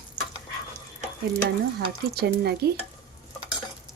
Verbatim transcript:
ಎಲ್ಲನೂ ಹಾಕಿ ಚೆನ್ನಾಗಿ